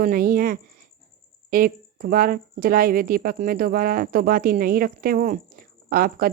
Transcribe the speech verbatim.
तो नहीं है। एक बार जलाए हुए दीपक में दोबारा तो बाती नहीं रखते हो। आपका